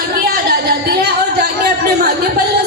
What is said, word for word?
आ जाती है और जाके अपने माँ के पल्ले